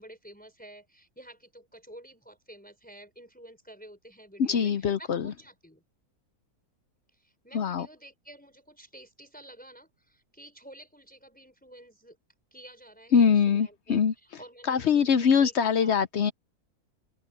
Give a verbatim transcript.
बड़े फ़ेमस है, यहाँ की तो कचौड़ी बहुत फ़ेमस है, इन्फ्लुएंस कर रहे होते हैं वीडियो में, जी, मैं बिल्कुल। पहुँच जाती हूँ। मैं वॉव! वीडियो देख के और मुझे कुछ टेस्टी सा लगा ना कि छोले कुलचे का भी इन्फ्लुएंस किया जा रहा है हुँ, इंस्टाग्राम पे हुँ। और मैंने उस काफ़ी चीज़ को रिव्यूज़ टेस्ट डाले किया। जाते हैं।